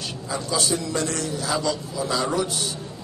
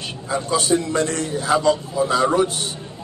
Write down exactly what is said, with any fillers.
and causing many havoc on our roads.